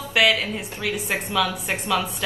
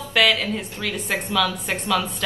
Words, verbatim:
fit in his three to six months, six months